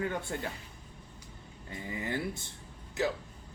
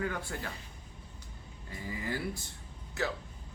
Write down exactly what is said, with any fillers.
Turn it upside down. And go.